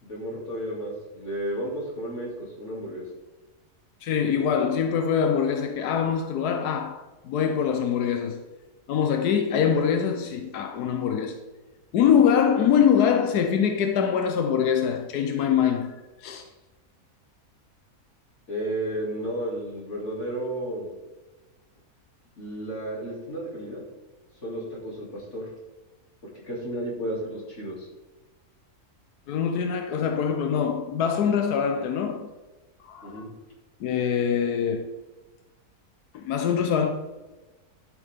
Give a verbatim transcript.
Demora todavía más. De vamos a comer mariscos, una hamburguesa. Sí, igual, siempre fue hamburguesa que, ah, vamos a este lugar, ah, voy por las hamburguesas. Vamos aquí, ¿hay hamburguesas? Sí, ah, una hamburguesa. Un lugar, un buen lugar se define qué tan buena es su hamburguesa. Change my mind. Eh, no, el verdadero. La, el estándar de calidad son los tacos al pastor. Porque casi nadie puede hacerlos chidos. Pero no tiene nada, o sea, por ejemplo, no, vas a un restaurante, ¿no? Uh-huh. Eh, vas a un restaurante